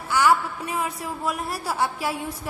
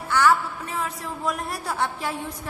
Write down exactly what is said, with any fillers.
आप अपने ओर से वो बोल रहे हैं तो आप क्या यूज कर